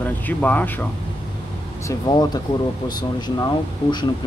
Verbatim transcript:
quadrante de baixo, ó. Você volta, coroa a posição original, puxa no